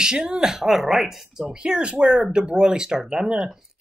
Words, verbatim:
All right, so here's where De Broglie started. I'm going to